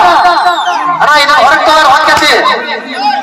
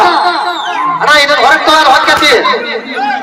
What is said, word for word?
ಅಣ್ಣ ಇದು ಹೊರಗೆ ತಗೊಂಡು ಹಾಕತಿ